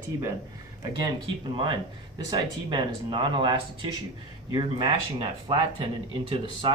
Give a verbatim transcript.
T-band. Again, keep in mind, this side T-band is non-elastic tissue. You're mashing that flat tendon into the side